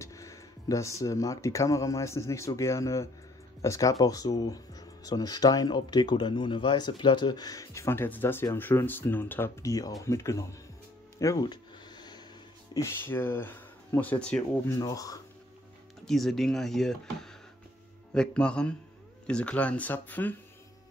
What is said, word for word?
Das äh, mag die Kamera meistens nicht so gerne. Es gab auch so, so eine Steinoptik oder nur eine weiße Platte. Ich fand jetzt das hier am schönsten und habe die auch mitgenommen. Ja gut, ich äh, muss jetzt hier oben noch diese Dinger hier wegmachen, diese kleinen Zapfen.